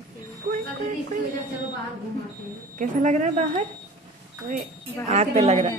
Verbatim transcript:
कैसा लग रहा है बाहर? हाथ पे लग रहा है।